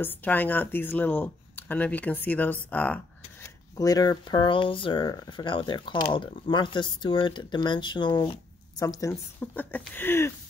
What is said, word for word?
was trying out these little, I don't know if you can see those uh, glitter pearls, or I forgot what they're called. Martha Stewart dimensional somethings.